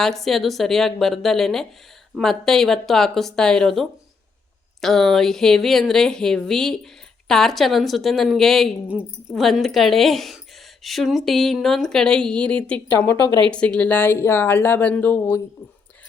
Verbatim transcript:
ಹಾಕಿಸಿ ಅದು ಸರಿಯಾಗಿ ಬರ್ದಲೇ ಮತ್ತೆ ಇವತ್ತು ಹಾಕಿಸ್ತಾ ಇರೋದು. ಹೆವಿ ಅಂದರೆ ಹೆವಿ ಟಾರ್ಚರ್ ಅನಿಸುತ್ತೆ ನನಗೆ. ಒಂದು ಕಡೆ ಶುಂಠಿ, ಇನ್ನೊಂದು ಕಡೆ ಈ ರೀತಿ ಟೊಮೊಟೊ ಗ್ರೈಟ್ ಸಿಗಲಿಲ್ಲ. ಹಳ್ಳ ಬಂದು